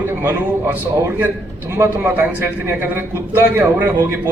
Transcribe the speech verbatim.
ಮನು ಅವ್ರಿಗೆ ತುಂಬಾ ತುಂಬಾ ಥ್ಯಾಂಕ್ಸ್ ಹೇಳ್ತೀನಿ, ಯಾಕಂದ್ರೆ ಖುದ್ದಾಗಿ ಅವರೇ ಹೋಗಿ